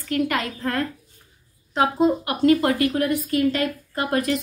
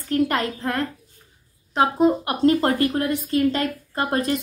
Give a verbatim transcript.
skin type है तो आपको अपनी पर्टिकुलर स्किन टाइप का परचेज